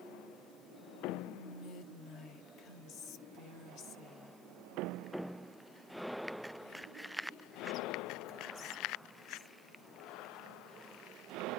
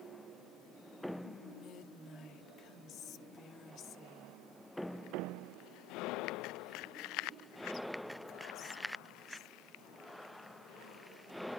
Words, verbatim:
Midnight conspiracy.